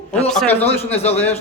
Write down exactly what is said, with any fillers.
Оказали, що незалежно.